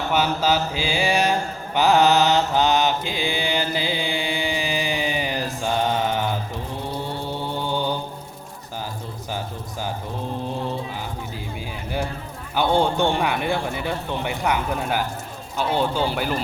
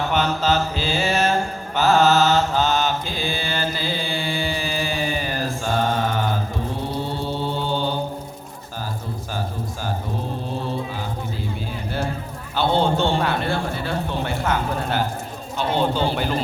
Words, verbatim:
พันตเถปาทาเคเนสาธุสาธุสาธุสาธุอ่ะดีดีมีเองเด้อเอาโอ้ตรงหน้านี่เด้อแบบนี้เด้อตรงไปข้างเพื่อนนั่นแหละเอาโอ้ตรงไปลุม